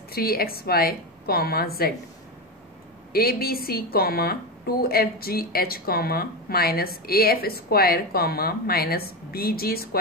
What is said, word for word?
three x y, comma z. A B C, comma two F G H, comma minus A F square, comma minus B G square